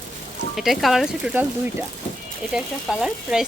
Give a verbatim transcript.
এটাই কালার আছে টোটাল দুইটা। এটা একটা কালার, প্রাইস